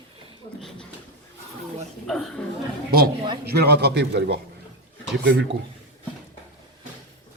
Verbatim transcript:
Bon, je vais le rattraper, vous allez voir. J'ai prévu le coup.